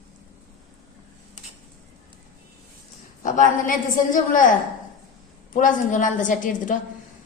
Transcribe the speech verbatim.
பாப்பா அந்த நேற்று செஞ்சோம்ல புலா செஞ்சோம்ல அந்த சட்டி எடுத்துட்டோம்.